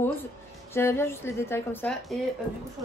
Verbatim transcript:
rose. J'aimerais bien juste les détails comme ça. Et euh, du coup,